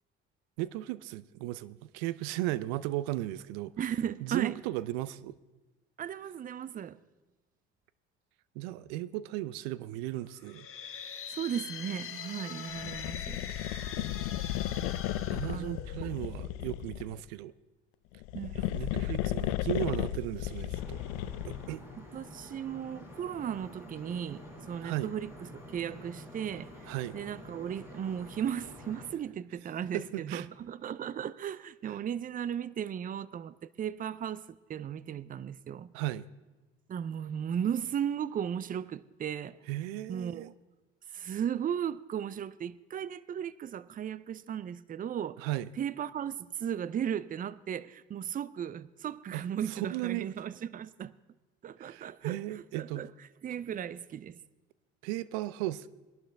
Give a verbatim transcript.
ネットフリックス、ごめんなさい、僕契約してないんで全くわかんないんですけど、字はい。幕とか出ます？あ、出ます、出ます。じゃあ、英語対応してれば見れるんですね。そうですね。はい、見られます。あ Amazon プライムはよく見てますけど、いや、ネットフリックスも気にはなってるんですよね、ずっと。私もコロナの時にそのネッはい、トフリックス契約して、はい。でなんかオリもう暇す、暇すぎてって言ったらあれですけどでオリジナル見てみようと思ってペーパーハウスっていうのを見てみたんですよ。はい。だからもうものすんごく面白くって、へえ、もうすごく面白くて、一回ネットフリックスは解約したんですけど、はい。ペーパーハウスツーが出るってなって、もう即、即もう一そ度入りんなに、直しました。っへえ、えっと、ていうくらい好きです。ペーパーハウス